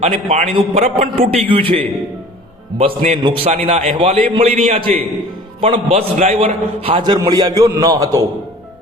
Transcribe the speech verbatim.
અને પાણીનું પરબ પણ તૂટી ગયું છે. બસને નુકસાનીના અહેવાલે મળી રહ્યા છે, પણ બસ ડ્રાઈવર હાજર મળી આવ્યો ન હતો.